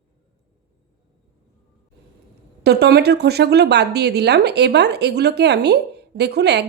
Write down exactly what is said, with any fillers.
তো টমেটোর খোসাগুলো বাদ দিয়ে দিলাম। এবার এগুলোকে আমি দেখুন এক